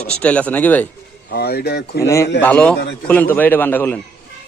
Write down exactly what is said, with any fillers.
Style আছে নাকি ভাই? ভালো খুলেন তো ভাই, এটা বান্ডা খুলেন।